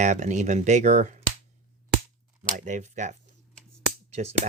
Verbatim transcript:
have an even bigger, like they've got just about